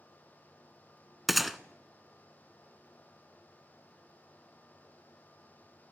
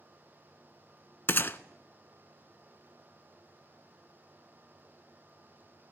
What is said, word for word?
(no speech)